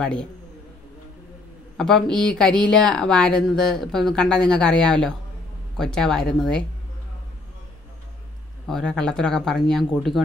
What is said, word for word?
പരിപാടിയാണ്. അപ്പം ഈ കരിയില വാരുന്നത് ഇപ്പം കണ്ടാൽ നിങ്ങൾക്ക് അറിയാമല്ലോ, കൊച്ചാ വാരുന്നതേ. ഓരോ കള്ളത്തരമൊക്കെ പറഞ്ഞ് ഞാൻ കൂട്ടിക്കൊണ്ട്